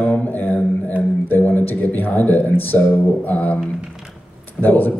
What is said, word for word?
and and they wanted to get behind it, and so um, that was a